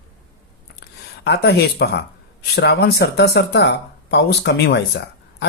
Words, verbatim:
आता हेच पहा, श्रावण सरता सरता पाऊस कमी व्हायचा.